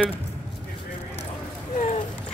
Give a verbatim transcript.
Yeah.